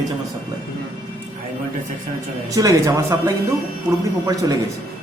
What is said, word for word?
আমার সাপ্লাই চলে গেছে, আমার সাপ্লাই কিন্তু পুরোপুরি প্রপার চলে গেছে।